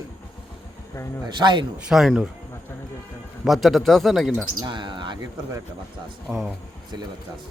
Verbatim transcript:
শাহিনুর শাহিনুর বাচ্চা টাচ্চা আছে নাকি না? না আগের পর একটা বাচ্চা আছে, ও ছেলে বাচ্চা আছে।